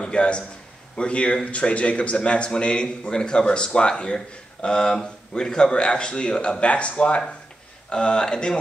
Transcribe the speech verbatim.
You guys, we're here, Trey Jacobs at Max one eighty. We're going to cover a squat here. Um, we're going to cover actually a, a back squat, uh, and then we'll